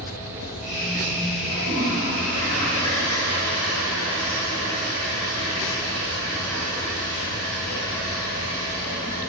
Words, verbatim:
(no speech)